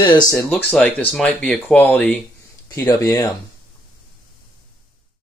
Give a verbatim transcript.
This, it looks like this might be a quality P W M.